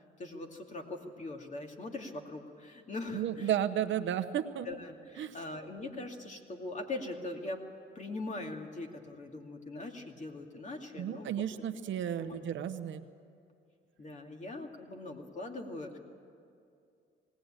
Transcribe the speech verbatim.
Ты же вот с утра кофе пьешь, да, и смотришь вокруг. Ну Ну да, да-да-да. да. А, и мне кажется, что, опять же, это я принимаю людей, которые думают иначе и делают иначе, Ну, но вот конечно, все люди разные. да, я как бы много вкладываю